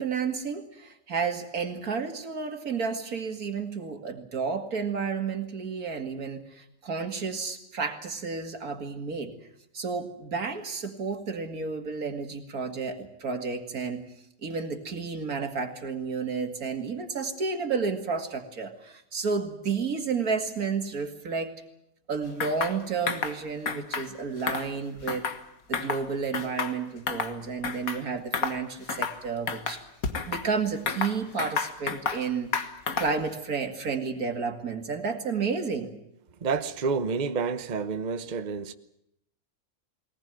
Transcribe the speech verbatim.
Financing has encouraged a lot of industries even to adopt environmentally and even conscious practices are being made. So banks support the renewable energy project projects and even the clean manufacturing units and even sustainable infrastructure. So these investments reflect a long-term vision which is aligned with the global environmental goals, and then you have the financial sector which becomes a key participant in climate fri- friendly developments, and that's amazing. That's true. Many banks have invested in